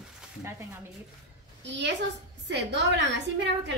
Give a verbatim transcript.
Ya tenga, amiguito. Y esos se doblan así, mira, porque